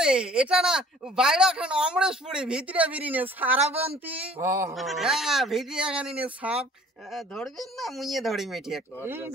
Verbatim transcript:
এটা না বাইরে খান অমরেশপুরি ভিতরে বিরিনে সারাবন্তি হ্যাঁ ভিতরে খানি নে সাপ ধরবেন না মুইয়ে ধরি মেঠি